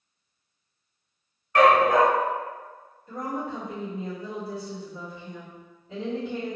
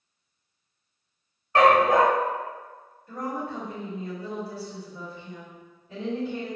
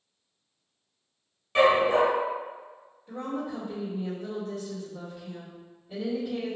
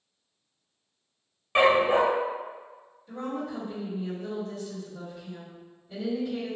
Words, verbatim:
Oh, good work. The ram accompanied me a little distance above camp and indicated